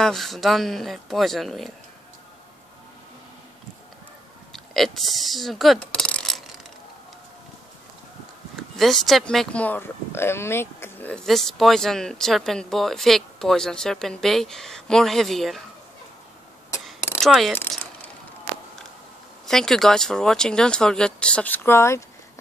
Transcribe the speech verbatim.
I've done a poison wheel. It's good. This step make more uh, make this poison serpent boy fake poison serpent bay more heavier. Try it. Thank you guys for watching. Don't forget to subscribe.